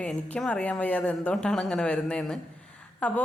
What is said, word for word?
എനിക്കും അറിയാൻ വയ്യാതെ എന്തുകൊണ്ടാണ് അങ്ങനെ വരുന്നതെന്ന്. അപ്പോൾ